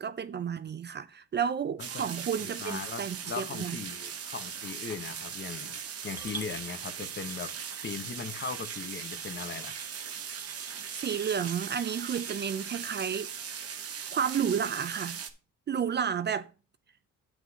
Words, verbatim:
ก็เป็นประมาณนี้ค่ะ แล้วขอถ้าเกิดงคุณจะเป็นอ่าแล้แลวนด์สแล้วเคปไหมของสีของสีอื่นนะครับอย่างอย่างสีเหลืองเนี่ยครับจะเป็นแบบธีมที่มันเข้ากับสีเหลืองจะเป็นอะไรล่ะสีเหลืองอันนี้คือจะเน้นคล้ายๆความหรูหราค่ะหรูหราแบบ